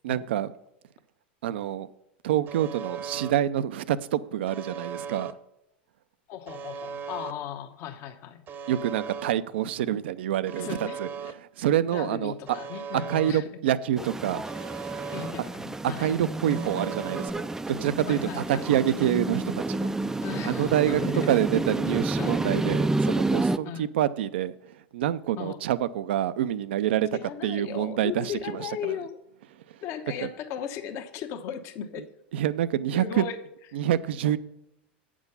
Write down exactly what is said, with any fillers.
なんかあの東京都の市大のふたつトップがあるじゃないですか。ほうほうほうほう。ああ、はいはいはい。よくなんか対抗してるみたいに言われるふたつ。ですよね。それの、ラグビーあのあとかね。赤色野球とかあ赤色っぽい方あるじゃないですか。どちらかというと叩き上げ系の人たち。あの大学とかで出た入試問題で、そのボストンティーパーティーで何個の茶箱が海に投げられたかっていう問題出してきましたからね。なんかやったかもしれないけど覚えてない。いやなんかにひゃく、ごめん。にひゃくじゅう